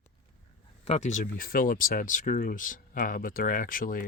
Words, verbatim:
Thought these would be Phillips head screws, uh, but they're actually